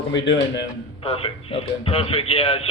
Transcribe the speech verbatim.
What are we doing then? Perfect. Okay. Perfect, yeah. So